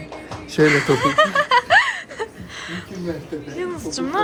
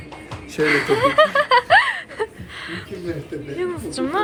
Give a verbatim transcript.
Şöyle tabii. Yıldızcığım